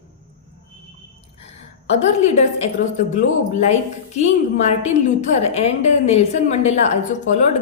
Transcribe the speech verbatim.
Other leaders across the globe like King Martin Luther and Nelson Mandela also followed